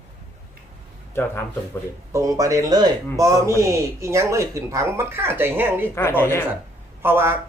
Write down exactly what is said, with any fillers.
เจ้าถามตรงประเด็นตรงประเด็นเลยบอมีอีหยังเลยขึ้นผังมันฆ่าใจแห้งดิฆ่าใจแห้งเพราะว่า